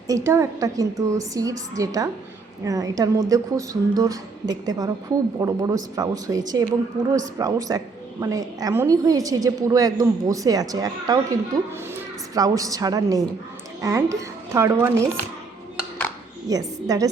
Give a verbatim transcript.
এটাও একটা কিন্তু সিডস, যেটা এটার মধ্যে খুব সুন্দর দেখতে পারো, খুব বড় বড় স্প্রাউটস হয়েছে এবং পুরো স্প্রাউটস এক মানে এমনই হয়েছে যে পুরো একদম বসে আছে, একটাও কিন্তু স্প্রাউটস ছাড়া নেই। And third one is yes that is